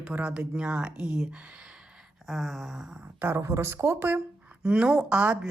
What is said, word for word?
поради дня і е, таро-гороскопи. Ну, а для